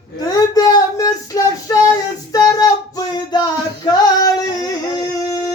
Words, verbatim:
Ty